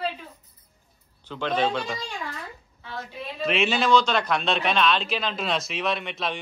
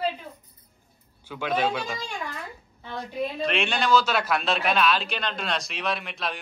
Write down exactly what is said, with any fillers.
చూపెడతా చూపెడతా ట్రైన్ లోనే పోతారా అందరు, కానీ ఆడికేనంటున్నా శ్రీవారి మెట్ల